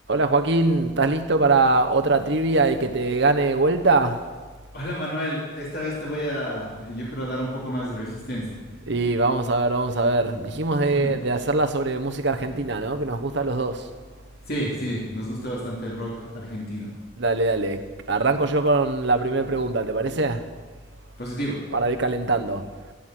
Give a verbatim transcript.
Hola Joaquín, ¿estás listo para otra trivia y que te gane de vuelta? Hola Manuel, esta vez te voy a, yo creo, dar un poco más de resistencia. Y vamos a ver, vamos a ver. Dijimos de, de hacerla sobre música argentina, ¿no? Que nos gusta a los dos. Sí, sí, nos gusta bastante el rock argentino. Dale, dale. Arranco yo con la primera pregunta, ¿te parece? Positivo. Para ir calentando.